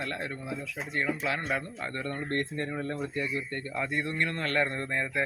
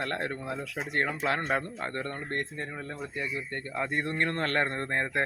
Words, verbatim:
അല്ല, ഒരു മൂന്നാല് വർഷമായിട്ട് ചെയ്യണം പ്ലാൻ ഉണ്ടായിരുന്നു. അതുവരെ നമ്മൾ ബേസും കാര്യങ്ങളെല്ലാം വൃത്തിയാക്കി വൃത്തിയാക്കി ആദ്യം ഇതൊങ്ങനെയൊന്നും അല്ലായിരുന്നു. ഇത് നേരത്തെ